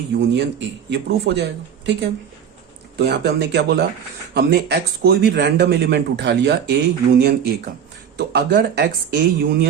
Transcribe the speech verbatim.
Union A, ये proof हो जाएगा। ठीक है, तो यहां पे हमने क्या बोला, हमने x कोई भी रैंडम एलिमेंट उठा लिया a यूनियन a का, तो अगर x a यूनियन